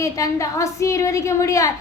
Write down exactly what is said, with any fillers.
தந்து ஆசீர்வதிக்க முடியாது.